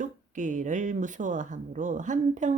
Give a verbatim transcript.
쫓기를 무서워함으로 한평